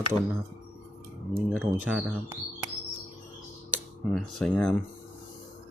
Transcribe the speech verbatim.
ต้นนะครับนี่เนื้อธงชาตินะครับสวยงาม